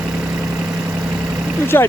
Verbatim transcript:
Включай.